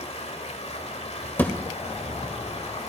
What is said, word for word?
(no speech)